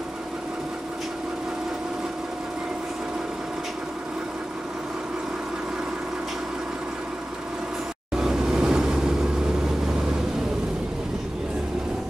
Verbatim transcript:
(no speech)